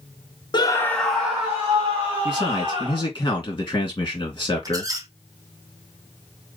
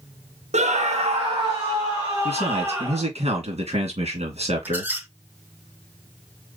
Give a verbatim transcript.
Besides, in his account of the transmission of the scepter,